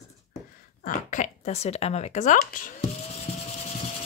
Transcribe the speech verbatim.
Okay, das wird einmal weggesaugt.